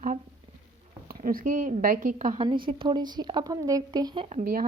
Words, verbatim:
अब उसकी बैक की कहानी से थोड़ी सी अब हम देखते हैं। अब यहाँ